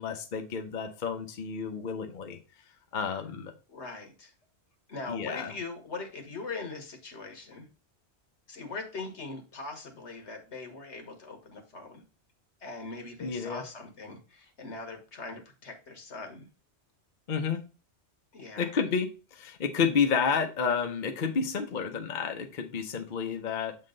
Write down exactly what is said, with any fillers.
unless they give that phone to you willingly. Um, right. Now, what if yeah. you what if, if you were in this situation? See, we're thinking possibly that they were able to open the phone and maybe they saw Yeah. something and now they're trying to protect their son. Mhm. Yeah. It could be. It could be that, um, it could be simpler than that. It could be simply that